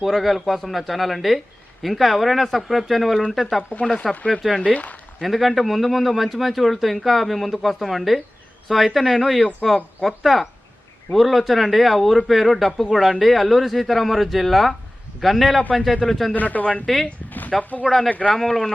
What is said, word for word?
కూరగాయల కోసం నా ఛానల్ అండి. ఇంకా ఎవరైనా సబ్స్క్రైబ్ చేయని వాళ్ళు ఉంటే తప్పకుండా సబ్స్క్రైబ్ చేయండి, ఎందుకంటే ముందు ముందు మంచి మంచి వాళ్ళతో ఇంకా మీ ముందుకు వస్తామండి. సో అయితే నేను ఈ ఒక కొత్త ఊరిలో వచ్చానండి. ఆ ఊరి పేరు డప్పుగూడ అండి. అల్లూరి సీతారామరాజు జిల్లా గన్నేల పంచాయతీలో చెందినటువంటి డప్పుగూడ అనే గ్రామంలో ఉన్న